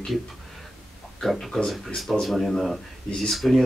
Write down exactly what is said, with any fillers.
екип, както казах, при спазване на изисквания.